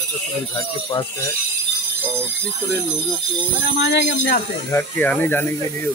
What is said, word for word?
घाट के पास है और किस तरह लोगों को घाट के आने जाने के लिए